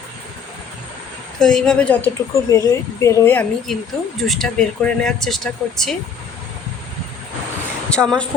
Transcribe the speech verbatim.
তো এইভাবে যতটুকু বেরোয় বেরোয় আমি কিন্তু জুসটা বের করে নেওয়ার চেষ্টা করছি। ছ মাস